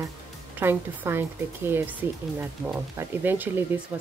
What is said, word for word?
trying to find the K F C in that mall. But eventually this was